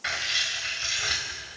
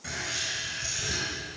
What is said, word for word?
(no speech)